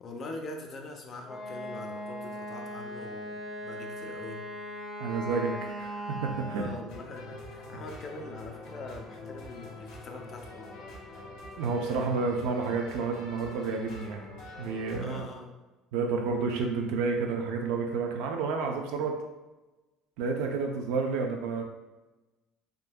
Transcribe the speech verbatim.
والله رجعت تاني اسمع احمد كامل بعد ما كنت اتقطعت عنه بقالي كتير قوي. يا مزاجك. اه والله احمد كامل على فكره بحترم الكتابه بتاعته. هو بصراحة لما بسمع له حاجات لغاية النهاردة بيعجبني يعني بي... اه اه بيقدر برضه يشد انتباهي كده الحاجات اللي هو بيكتبها. كان عامل أغنية مع عزاب ثروت، لقيتها كده بتظهر لي وأنا ب-